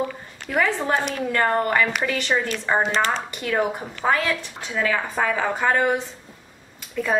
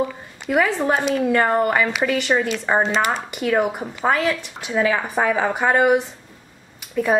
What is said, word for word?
You guys let me know. I'm pretty sure these are not keto compliant. And then I got five avocados because